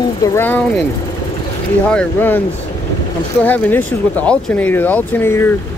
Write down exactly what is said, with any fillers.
moved around and see how it runs. I'm still having issues with the alternator. The alternator